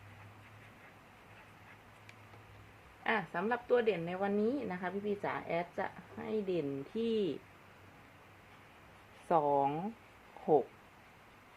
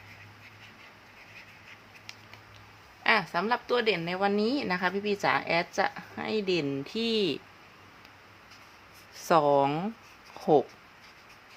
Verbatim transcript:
อ่ะสำหรับตัวเด่นในวันนี้นะคะพี่พี่จ๋าแอดจะให้เด่นที่สองหก